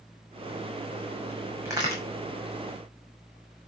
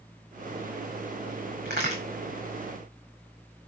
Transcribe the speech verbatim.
(no speech)